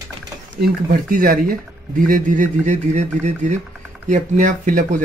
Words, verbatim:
ink भरती जा रही है, धीरे धीरे धीरे धीरे धीरे धीरे ये अपने आप फिलअप हो